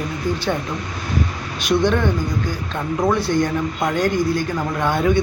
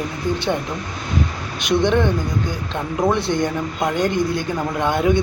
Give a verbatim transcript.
തീർച്ചയായിട്ടും ഷുഗർ നിങ്ങൾക്ക് കൺട്രോൾ ചെയ്യാനും പഴയ രീതിയിലേക്ക് നമ്മുടെ ആരോഗ്യം